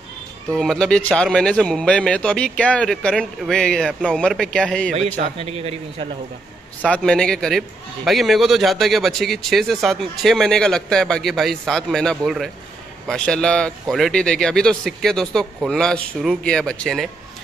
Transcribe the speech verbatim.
तो मतलब ये चार महीने से मुंबई में है। तो अभी क्या करंट वे अपना उम्र पे क्या है ये बच्चा? सात महीने के करीब इंशाल्लाह होगा। सात महीने के करीब। बाकी मेरे को तो जहाँ तक है बच्चे की छः से सात छः महीने का लगता है, बाकी भाई सात महीना बोल रहे। माशाल्लाह क्वालिटी देखिए। अभी तो सिक्के दोस्तों खोलना शुरू किया है बच्चे ने।